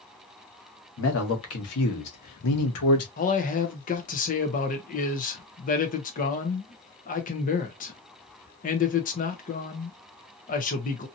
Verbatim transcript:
Meta looked confused, leaning towards... All I have got to say about it is that if it's gone, I can bear it. And if it's not gone, I shall be glad.